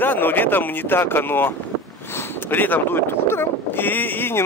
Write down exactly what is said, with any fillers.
Да, но летом не так оно. Летом дует утром и, и не